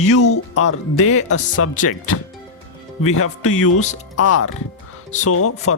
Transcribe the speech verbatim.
you or they a subject, we have to use are. So for